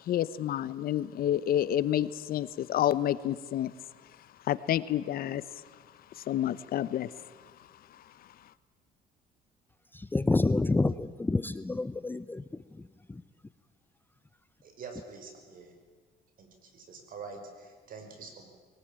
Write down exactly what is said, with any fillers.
Yes, mine, and it, it, it makes sense. It's all making sense. I thank you guys so much. God bless. Thank you so much, God bless you. Yes, please. Yeah. Thank you, Jesus. All right. Thank you so much.